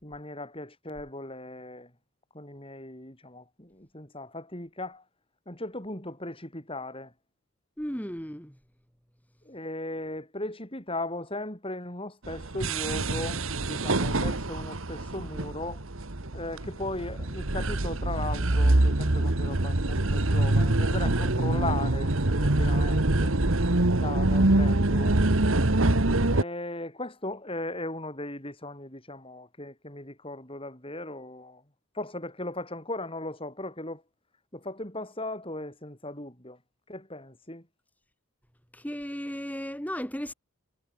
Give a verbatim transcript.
in maniera piacevole, con i miei, diciamo, senza fatica, a un certo punto precipitare. Mm. E precipitavo sempre in uno stesso luogo, diciamo, verso uno stesso muro, eh, che poi mi è capitato tra l'altro, per esempio quando ero abbastanza giovane, di andare a controllare la, la, e questo è, è uno dei, dei sogni, diciamo, che, che mi ricordo davvero, forse perché lo faccio ancora, non lo so, però che l'ho l'ho fatto in passato e senza dubbio. Che pensi? Che no, è interessante.